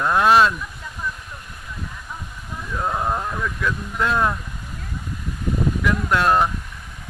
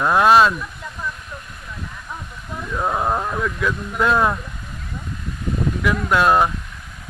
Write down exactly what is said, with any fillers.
Yan. Yan, ang ganda. Ang ganda.